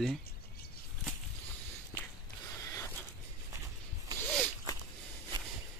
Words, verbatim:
जी